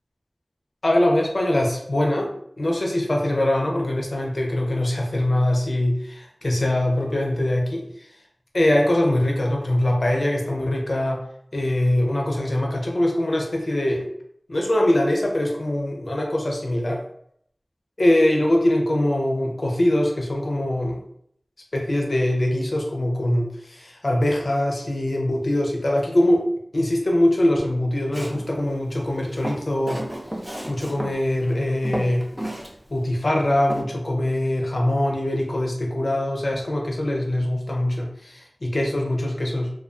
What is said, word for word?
A ver, la Unión Española es buena. No sé si es fácil verla o no, porque honestamente creo que no sé hacer nada así que sea propiamente de aquí. Eh, hay cosas muy ricas, ¿no? Por ejemplo, la paella, que está muy rica. Eh, una cosa que se llama cachopo, que es como una especie de... No es una milanesa, pero es como un- una cosa similar. Eh, y luego tienen como cocidos, que son como especies de, de guisos, como con arvejas y embutidos y tal. Aquí como insisten mucho en los embutidos, ¿no? Les gusta como mucho comer chorizo, mucho comer eh, butifarra, mucho comer jamón ibérico de este curado. O sea, es como que eso les, les gusta mucho. Y quesos, muchos quesos.